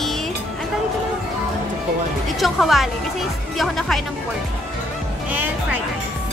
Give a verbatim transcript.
Ang tawag ito lang? Lechong kawali. Kasi hindi ako nakain ng pork. And fried rice.